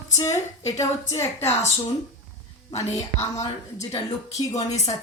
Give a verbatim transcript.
হচ্ছে এটা হচ্ছে একটা আসন, মানে আমার যেটা লক্ষ্মী গণেশ আছে